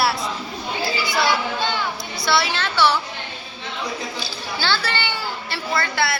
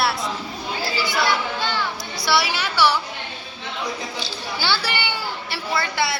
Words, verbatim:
So, so ingat to, nothing important